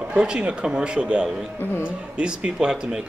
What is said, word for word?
Approaching a commercial gallery, mm-hmm. these people have to make